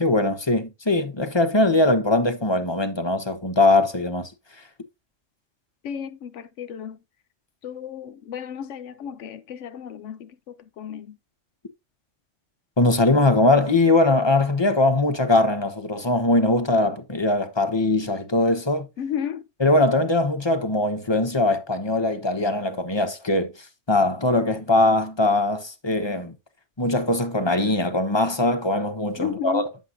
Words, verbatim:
Qué bueno, sí. Sí, es que al final del día lo importante es como el momento, ¿no? O sea, juntarse y demás. Sí, compartirlo. Tú, bueno, no sé, ya como que, que sea como lo más típico que comen. Cuando salimos a comer, y bueno, en Argentina comemos mucha carne nosotros, somos muy, nos gusta ir a las parrillas y todo eso. Ujú. Pero bueno, también tenemos mucha como influencia española, italiana en la comida, así que nada, todo lo que es pastas, eh, muchas cosas con harina, con masa, comemos mucho, la Ujú. verdad.